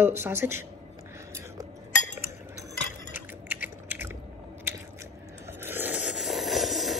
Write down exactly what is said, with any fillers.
Oh, sausage.